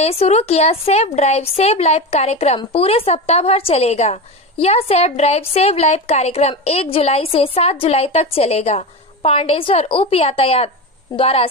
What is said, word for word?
ने शुरू किया सेव ड्राइव सेव लाइफ कार्यक्रम पूरे सप्ताह भर चलेगा। यह सेव ड्राइव सेव लाइफ कार्यक्रम एक जुलाई से सात जुलाई तक चलेगा। पांडेसर उप यातायात द्वारा